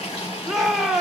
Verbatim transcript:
(no speech)